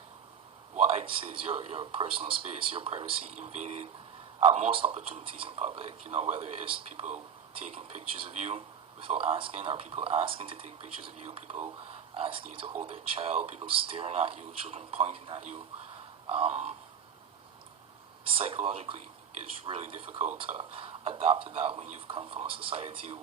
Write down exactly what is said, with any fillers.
what I say is your, your personal space, your privacy invaded at most opportunities in public, you know, whether it is people taking pictures of you without asking, or people asking to take pictures of you, people asking you to hold their child, people staring at you, children pointing at you. Um, psychologically, it's really difficult to adapt to that when you've come from a society